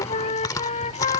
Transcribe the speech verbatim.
(no speech)